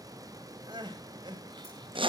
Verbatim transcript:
(no speech)